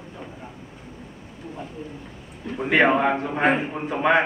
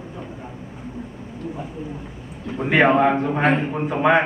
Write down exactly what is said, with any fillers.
คุณเดี่ยวอ่างสุพรรณคุณสมมาตร